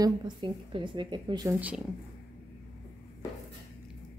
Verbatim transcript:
Assim, pra esse daqui é conjuntinho.